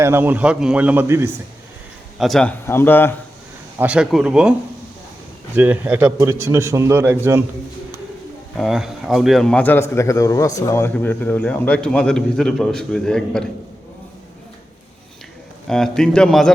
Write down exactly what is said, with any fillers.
Enamul Haque mobile number দিয়ে দিচ্ছে। আচ্ছা, আমরা আশা করব যে একটা পরিচ্ছন্ন সুন্দর একজন আউলিয়ার মাজার আজকে দেখাতে পারবো। আসসালামু আলাইকুম আউলিয়া। আমরা একটু মাজারের ভিতরে প্রবেশ করে যাই একবারে। তিনটা মাজার